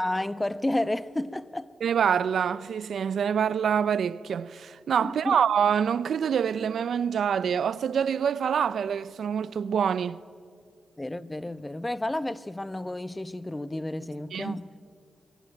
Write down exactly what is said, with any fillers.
in quartiere. Se ne parla, sì, sì, se ne parla parecchio. No, però non credo di averle mai mangiate. Ho assaggiato i tuoi falafel che sono molto buoni. Vero, è vero, è vero. Però i falafel si fanno con i ceci crudi, per Sì. esempio.